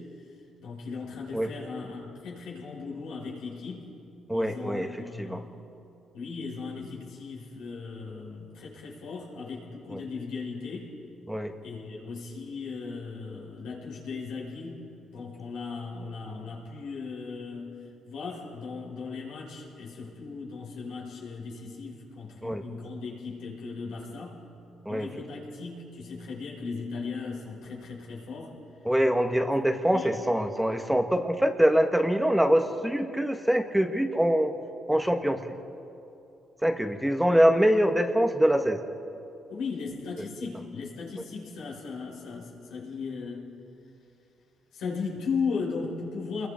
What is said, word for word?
Donc, il est en train de Oui, faire un, un très très grand boulot avec l'équipe. Ils ouais, ouais, ont, effectivement. oui, ils ont un effectif euh, très très fort avec beaucoup Ouais, d'individualité ouais, et aussi euh, la touche de Inzaghi. Donc, on l'a, on l'a, on l'a pu euh, voir dans, dans les matchs et surtout dans ce match euh, décisif contre une, ouais, une grande équipe telle que le Barça. Au ouais, niveau effectivement. tactique, tu sais très bien que les Italiens sont très très très forts. Ouais, on dit en défense, ils sont, ils sont, ils sont au top. En fait, l'Inter Milan n'a reçu que cinq buts en, en Champions League. Cinq buts. Ils ont la meilleure défense de la saison. Oui, les C'est c'est ça. statistiques, les Ouais, statistiques, ça, ça, ça, ça, ça dit, euh, ça dit tout. euh, Donc, pour pouvoir